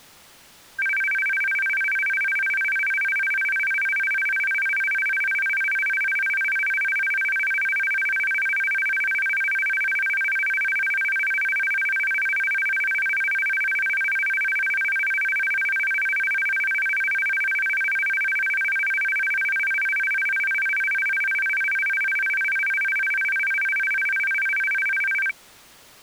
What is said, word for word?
(no speech)